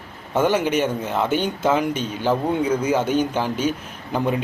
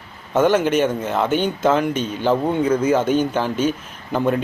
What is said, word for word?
அதெல்லாம் கிடையாதுங்க. அதையும் தாண்டி லவ்வுங்கிறது அதையும் தாண்டி நம்ம ரெண்டு